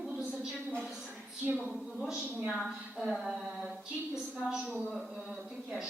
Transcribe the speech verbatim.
буду зачитувати з цілого положення, тільки скажу таке,